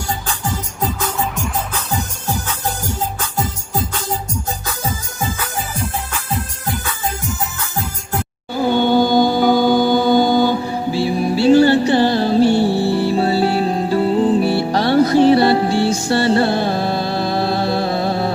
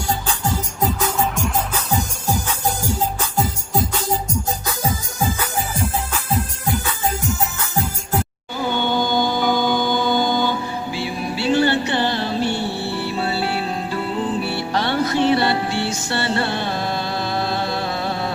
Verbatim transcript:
Bimbinglah kami melindungi akhirat di sana.